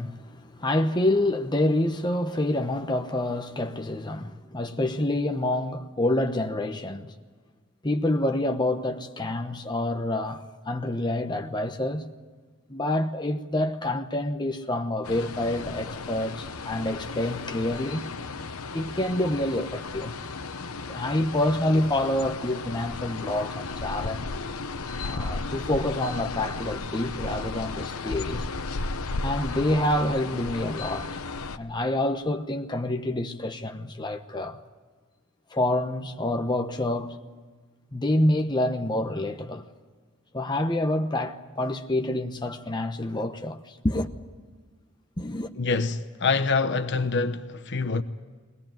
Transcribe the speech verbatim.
I feel there is a fair amount of uh, skepticism, especially among older generations. People worry about that scams or uh, unreliable advisors, but if that content is from uh, verified experts and explained clearly, it can be really effective. I personally follow a few financial blogs and channels uh, who focus on the practical tips rather than just theories, and they have helped me a lot. And I also think community discussions like uh, forums or workshops, they make learning more relatable. So, have you ever prac- participated in such financial workshops? Yes, I have attended a few